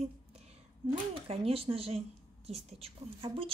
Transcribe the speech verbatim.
Ну и, конечно же, кисточку. Обычно